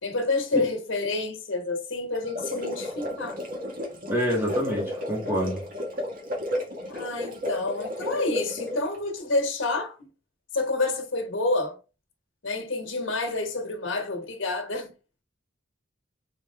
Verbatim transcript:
É importante ter referências, assim, para a gente se identificar. É, exatamente, concordo. Ah, então, então é isso. Então eu vou te deixar. Essa conversa foi boa, né? Entendi mais aí sobre o Marvel. Obrigada.